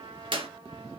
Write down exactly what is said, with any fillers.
(no speech)